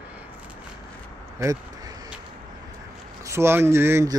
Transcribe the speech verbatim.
수학여행지